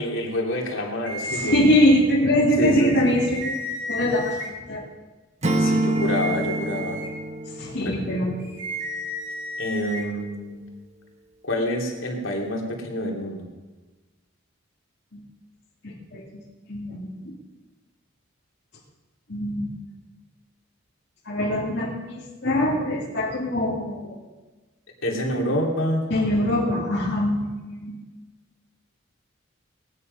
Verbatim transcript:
El juego de calamar. Sí, ¿tú crees, yo pensé que también era la más popular? Sí, yo juraba, yo juraba. Sí, pero. Em, ¿Cuál es el país más pequeño del mundo? A ver, dame una pista. Está como ¿Es en Europa? en Europa. Ajá.